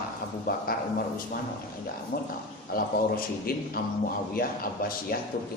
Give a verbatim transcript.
Abu Bakar, Umar, Utsman, Khulafaur Rasyidin, Muawiyah, Abbasiyah, Turki